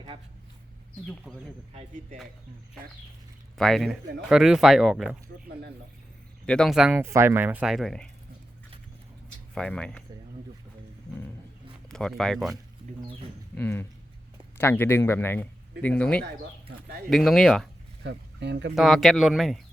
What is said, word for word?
ครับยุบกับประเทศไทยที่แตกนะไฟนี่ก็รื้อไฟออกแล้วเดี๋ยวต้องสั่งไฟใหม่มาใส่ด้วยนี่ไฟใหม่ถอดไฟก่อนอืมช่างจะดึงแบบไหนดึงตรงนี้ดึงตรงนี้เหรอต้องเอาแก๊สลนไหม